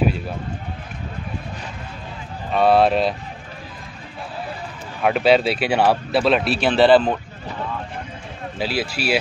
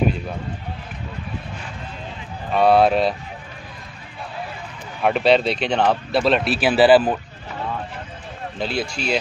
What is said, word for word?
और हड्ड पैर देखें जनाब, डबल हड्डी के अंदर है, नली अच्छी है।